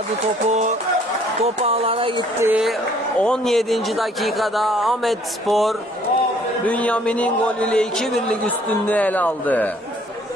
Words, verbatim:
Topu top ağlara gitti. on yedinci dakikada Ahmetspor Bünyamin'in golüyle iki birlik üstünlüğü ele aldı.